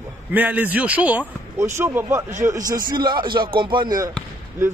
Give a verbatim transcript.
Mais allez-y au chaud, hein. Au chaud, papa, je, je suis là, j'accompagne